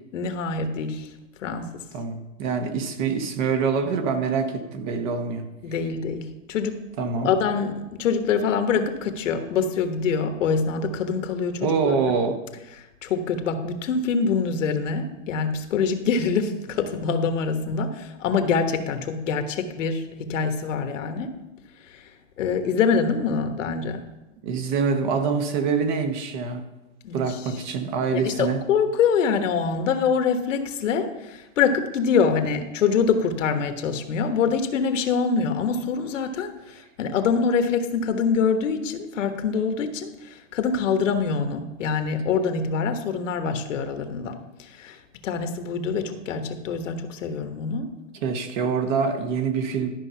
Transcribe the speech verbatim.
Hayır değil. Fransız. Tamam. Yani ismi ismi öyle olabilir. Ben merak ettim. Belli olmuyor. Değil değil. Çocuk tamam. Adam çocukları falan bırakıp kaçıyor. Basıyor gidiyor. O esnada kadın kalıyor çocuklarla. Oo. Çok kötü. Bak bütün film bunun üzerine. Yani psikolojik gerilim kadınla adam arasında. Ama gerçekten çok gerçek bir hikayesi var yani. Ee, izlemedin değil mi bunu daha önce? İzlemedim. Adamın sebebi neymiş ya? Bırakmak için ailesine. İşte korkuyor yani o anda ve o refleksle bırakıp gidiyor. Hani çocuğu da kurtarmaya çalışmıyor. Bu arada hiçbirine bir şey olmuyor. Ama sorun zaten hani adamın o refleksini kadın gördüğü için, farkında olduğu için kadın kaldıramıyor onu. Yani oradan itibaren sorunlar başlıyor aralarında. Bir tanesi buydu ve çok gerçekti. O yüzden çok seviyorum onu. Keşke orada yeni bir film